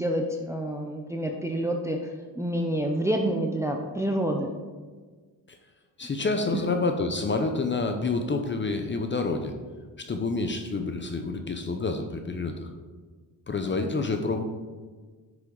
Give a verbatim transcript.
делать, а, например, перелеты менее вредными для природы? Сейчас разрабатывают самолеты на биотопливе и водороде, чтобы уменьшить выбросы углекислого газа при перелетах. Производитель уже пробует